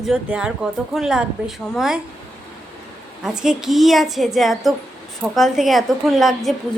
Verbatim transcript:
পুজোতে আর কতক্ষণ লাগবে সময়? আজকে কি আছে যে এত সকাল থেকে এতক্ষণ লাগছে পুজো?